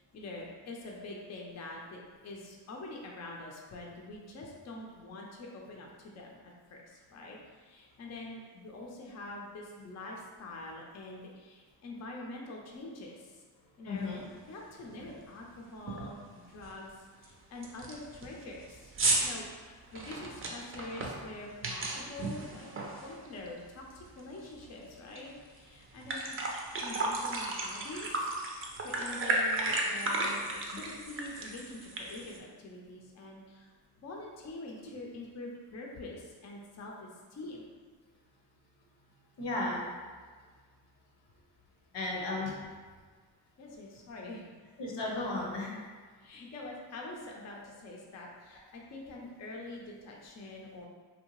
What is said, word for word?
You know, it's a big thing that is already around us, but we just don't want to open up to them at first, right? And then we also have this lifestyle and environmental changes. You know, Mm-hmm. we have to limit alcohol, drugs, and other triggers. So reducing stressors where possible, like you know, toxic relationships, right? And then engaging in hobbies, regular uh, activities, engaging in creative activities, and volunteering to improve purpose and self-esteem. Yeah, and um, Yes, yes, sorry. so go on. Yeah, what I was about to say is that I think an early detection or